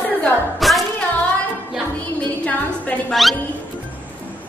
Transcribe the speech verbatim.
आइए यार, यहाँ मेरी चांस पहली बारी